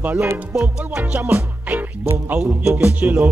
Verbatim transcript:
Love bump, well watch a man. Bump, how you get your love?